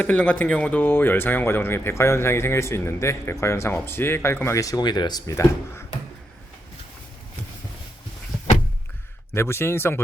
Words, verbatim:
필름 같은 경우도 열성형 과정 중에 백화 현상이 생길 수 있는데 백화 현상 없이 깔끔하게 시공이 되었습니다. 내부 시인성